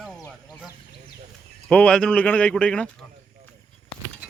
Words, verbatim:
ഇപ്പോൾ വാലത്തിനുള്ളിലേക്കാണ് കൈ കൂട്ടിയേക്കണേ.